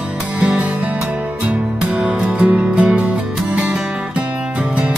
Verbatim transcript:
(no speech)